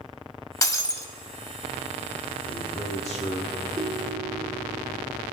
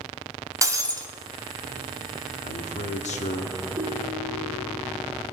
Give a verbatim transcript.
Racer.